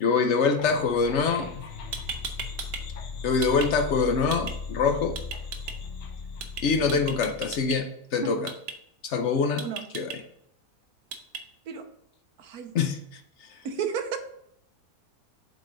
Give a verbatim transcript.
Yo voy de vuelta, juego de nuevo. Yo voy de vuelta, juego de nuevo, rojo. Y no tengo carta, así que te toca. Saco una, Uno. Queda ahí. Pero... Ay...